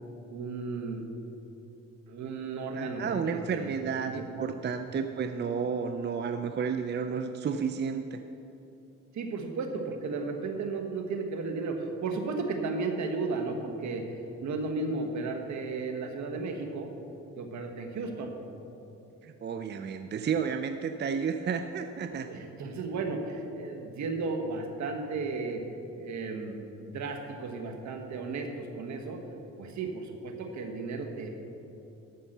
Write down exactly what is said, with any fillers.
un, Ajá, una un, enfermedad importante, pues no, no, a lo mejor el dinero no es suficiente. Sí, por supuesto, porque de repente no no tiene que ver el dinero. Por supuesto que también te ayuda, ¿no? Porque no es lo mismo operarte en la Ciudad de México que operarte en Houston. Obviamente, sí, obviamente te ayuda. Entonces, bueno, eh, siendo bastante, em, drásticos y bastante honestos con eso, pues sí, por supuesto que el dinero te